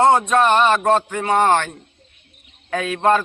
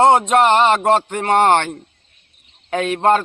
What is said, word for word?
জগৎময় এইবার